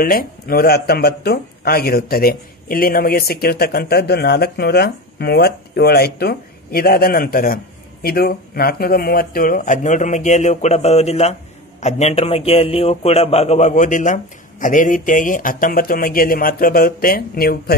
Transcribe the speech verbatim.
ನೂರ ಹತ್ತೊಂಬತ್ತು ಆಗಿರುತ್ತದೆ. ಇಲ್ಲಿ ನಮಗೆ ಸಿಕ್ಕಿರತಕ್ಕಂಥದ್ದು ನಾಲ್ಕುನೂರ ಮೂವತ್ತೇಳು ಆಯ್ತು. ಇದಾದ ನಂತರ ಇದು ನಾಲ್ಕುನೂರ ಮೂವತ್ತೇಳು ಹದಿನೇಳರ ಮಗ್ಗೆಯಲ್ಲಿಯೂ ಕೂಡ ಬರೋದಿಲ್ಲ, ಹದಿನೆಂಟರ ಮಗ್ಗೆಯಲ್ಲಿಯೂ ಕೂಡ ಭಾಗವಾಗುವುದಿಲ್ಲ. ಅದೇ ರೀತಿಯಾಗಿ ಹತ್ತೊಂಬತ್ತು ಮಗ್ಗೆಯಲ್ಲಿ ಮಾತ್ರ ಬರುತ್ತೆ. ನೀವು